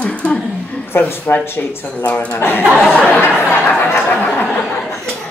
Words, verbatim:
From spreadsheets from Lauren.